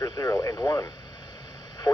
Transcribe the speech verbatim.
Zero and one.